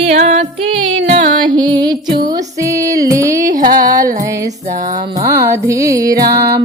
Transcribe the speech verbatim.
आँखी नाही चूसी लिहाल समाधि राम।